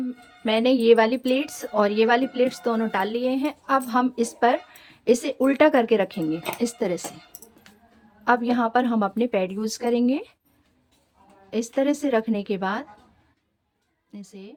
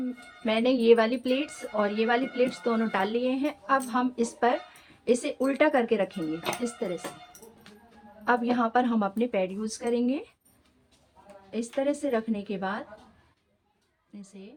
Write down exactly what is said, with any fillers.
मैंने ये वाली प्लेट्स और ये वाली प्लेट्स दोनों डाल लिए हैं। अब हम इस पर इसे उल्टा करके रखेंगे इस तरह से। अब यहाँ पर हम अपने पैड यूज़ करेंगे। इस तरह से रखने के बाद इसे